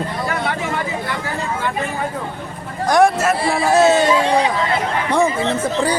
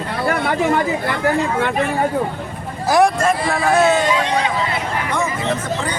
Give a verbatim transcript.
Maju, maju, pengantinnya, pengantinnya maju. Eh, tet, lala, eh. Mau minum sepri.